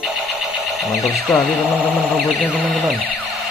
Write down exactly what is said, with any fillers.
Mantap sekali teman-teman robotnya teman-teman.